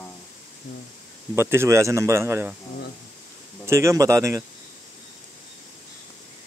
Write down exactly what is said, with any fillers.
बत्तीस बयासी नंबर है ना गाड़ी का। ठीक है, हम बता देंगे।